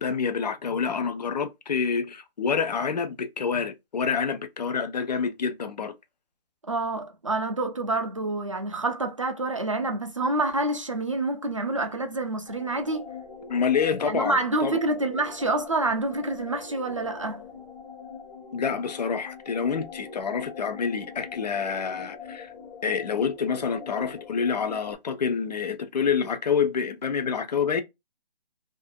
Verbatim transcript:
بامية بالعكاوي، لأ أنا جرّبت ورق عنب بالكوارع، ورق عنب بالكوارع ده جامد جدًا برضه. آه، أنا دُقته برضه، يعني الخلطة بتاعة ورق العنب، بس هُم هل الشاميين ممكن يعملوا أكلات زي المصريين عادي؟ أُمّال إيه يعني هُم طبعًا، عندهم طبعًا. فكرة المحشي أصلًا، عندهم فكرة المحشي والّا لأ؟ لأ بصراحة، أنتِ لو أنتِ تعرفي تعملي أكلة آآ لو أنتِ مثلًا تعرفي تقولي لي على طاجن أنتِ بتقولي العكاوي ب بامية بالعكاوي باين؟